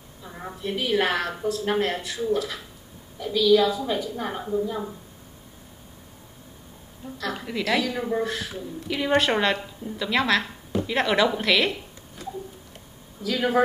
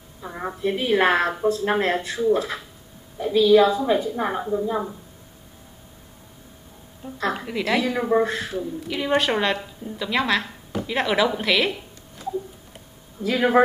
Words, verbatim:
À, thế thì là câu số năm này là true ạ. Tại vì không phải chữ nào nó cũng giống nhau mà. À, cái gì đấy? Universal. Universal là giống nhau mà. Ý là ở đâu cũng thế. Universal